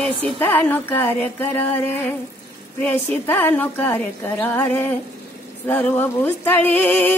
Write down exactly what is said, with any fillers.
प्रेषितानो कार्य करा रे, प्रेषितानो कार्य करा रे, सर्व भूस्थळी